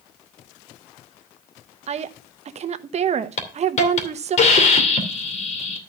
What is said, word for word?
I, I cannot bear it. I have gone through so...